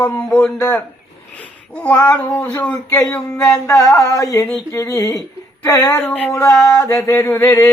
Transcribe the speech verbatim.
കൊമ്പുണ്ട് വാണു സൂക്കയും വേണ്ട എനിക്കിനി പേരുകൂടാതെ തരുതരേ.